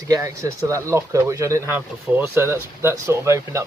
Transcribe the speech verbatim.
to get access to that locker, which I didn't have before, so that's that's sort of opened up